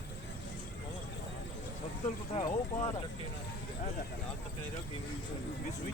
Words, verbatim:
ਬੱਦਲ ਕੋਠਾ ਉਹ ਬਾਹਰ ਆ